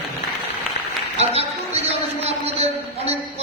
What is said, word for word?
আর আপনাদের অনেক সময় আপনাদের অনেক